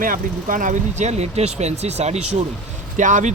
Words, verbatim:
આપણી દુકાન આવેલી છે લેટેસ્ટ ફેન્સી સાડી શોરૂમ, ત્યાં આવી